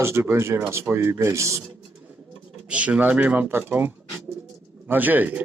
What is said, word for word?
Każdy będzie na swoim miejscu. Przynajmniej mam taką nadzieję.